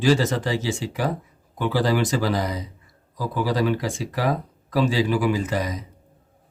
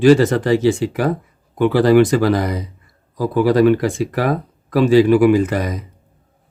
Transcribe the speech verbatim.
जो दर्शाता है कि यह सिक्का कोलकाता मिंट से बना है और कोलकाता मिंट का सिक्का कम देखने को मिलता है।